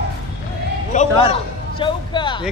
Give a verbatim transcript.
Choker. Choker.